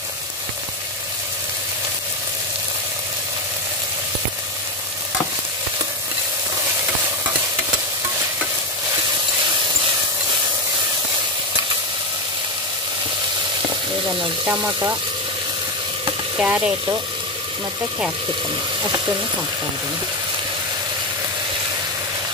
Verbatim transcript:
ಈಗ ನೋಡಿ tomato, carrot ಮತ್ತು ಕ್ಯಾಪ್ಸಿಕಮ್ ಅಷ್ಟನ್ನು ಹಾಕ್ತಾ ಇದ್ದೀನಿ.